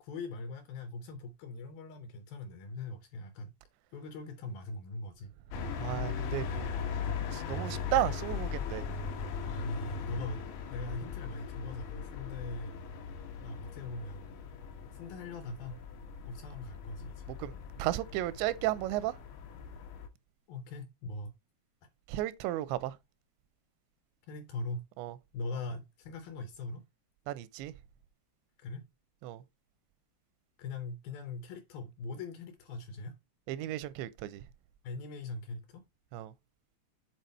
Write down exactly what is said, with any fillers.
구이 말고 약간 그냥 곱창 볶음 이런 걸로 하면 괜찮은데 냄새 없이 그냥 약간 쫄깃쫄깃한 맛을 먹는 거지. 아 근데 너무 쉽다. 스무고개인데. 너가 내가 힌트를 많이 준 거잖아. 순대랑 어떻게 보면 순대 하려다가 곱창 간 거지 이제. 뭐 그럼 다섯 개월 짧게 한번 해봐. 오케이 뭐 캐릭터로 가봐. 캐릭터로 어, 너가 생각한 거 있어 그럼? 난 있지. 그래? 어, 그냥 그냥 캐릭터 모든 캐릭터가 주제야? 애니메이션 캐릭터지. 애니메이션 캐릭터? 어,